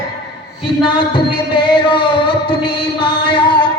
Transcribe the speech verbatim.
कि नाथ ने मेरो अपनी माया